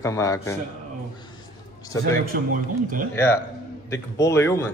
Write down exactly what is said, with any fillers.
gaan maken. Zo. Ze zijn ook zo mooi rond, hè? Ja, dikke bolle jongen.